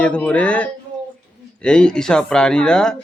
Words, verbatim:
ধরে এই সব প্রাণীরা